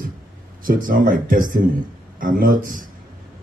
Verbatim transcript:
So it's not like testing me. I'm not